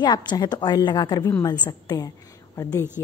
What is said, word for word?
आप चाहे तो ऑयल लगाकर भी मल सकते हैं। और देखिए